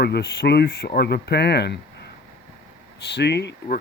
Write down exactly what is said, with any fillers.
or the sluice or the pan. See, we're